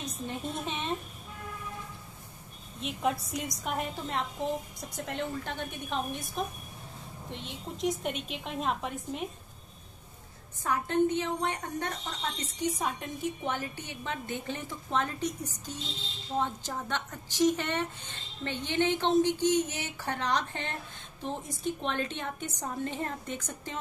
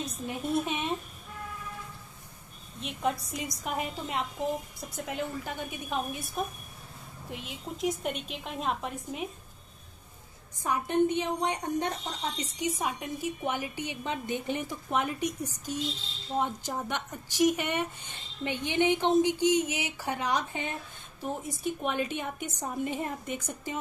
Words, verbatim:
Sleeves नहीं है, ये कट स्लीव्स का है। तो मैं आपको सबसे पहले उल्टा करके दिखाऊंगी इसको। तो ये कुछ इस तरीके का यहाँ पर इसमें साटन दिया हुआ है अंदर। और आप इसकी साटन की क्वालिटी एक बार देख लें तो क्वालिटी इसकी बहुत ज़्यादा अच्छी है। मैं ये नहीं कहूँगी कि ये खराब है, तो इसकी क्वालिटी आपके सामने है, आप देख सकते हो।